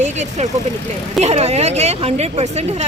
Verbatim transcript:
एक एक सड़कों पे निकले, हराया गया हंड्रेड परसेंट हराया